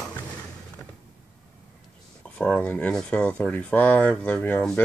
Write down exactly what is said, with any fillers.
Farland N F L thirty-five, Le'Veon Bell.